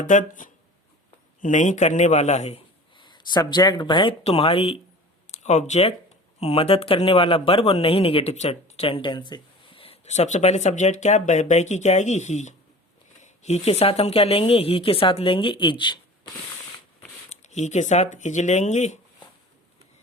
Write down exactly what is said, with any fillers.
मदद नहीं करने वाला है। सब्जेक्ट वह तुम्हारी, ऑब्जेक्ट मदद करने वाला वर्ब और नहीं नेगेटिव सेंटेंस है। तो सबसे पहले सब्जेक्ट क्या, वह, वह की क्या आएगी, ही। ही के साथ हम क्या लेंगे, ही के साथ लेंगे इज, ही के साथ इज लेंगे